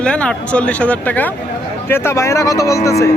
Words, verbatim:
আটচল্লিশ হাজার টাকা। ক্রেতা ভাইয়েরা কত বলতেছে?